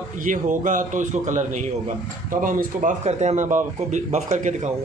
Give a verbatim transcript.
ये होगा तो इसको कलर नहीं होगा। तो अब हम इसको बफ़ करते हैं, मैं आपको बफ़ करके दिखाऊँगा।